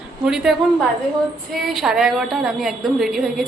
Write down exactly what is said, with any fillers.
ঘড়িতে এখন বাজে হচ্ছে সাড়ে এগারোটা আর আমি একদম রেডি হয়ে গেছি।